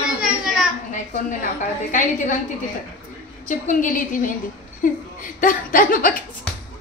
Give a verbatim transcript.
नाही कोण नाही नाव काढते, काही नाही ती रंगती तिथं चिपकून गेली ती मेहंदी. तर बघ